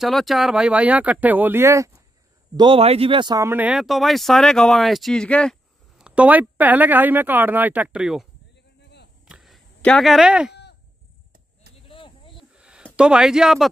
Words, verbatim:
चलो चार भाई भाई यहाँ इकट्ठे हो लिए, दो भाई जी वे सामने हैं, तो भाई सारे गवाह हैं इस चीज के। तो भाई पहले के हाई में काटना ट्रैक्टर हो, क्या कह रहे? तो भाई जी आप